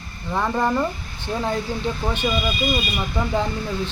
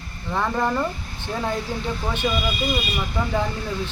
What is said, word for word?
రాను రాను చేను అవుతుంటే కోసే వరకు మొత్తం దాని మీద